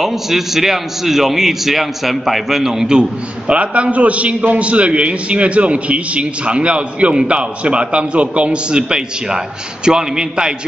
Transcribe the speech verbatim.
同时质量是容易质量乘百分浓度，把它当做新公式的原因，是因为这种题型常要用到，所以把它当做公式背起来，就往里面带就。